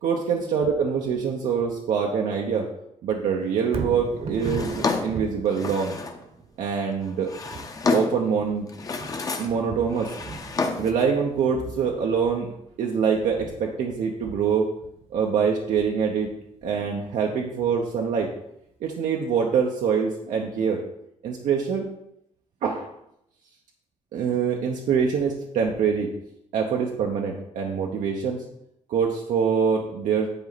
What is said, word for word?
Quotes can start a conversation or spark an idea, but the real work is invisible, long, and often mon- monotonous. Relying on quotes uh, alone is like uh, expecting seed to grow uh, by staring at it and helping for sunlight. It needs water, soils, and care. Inspiration, uh, inspiration is temporary, effort is permanent, and motivations quotes for their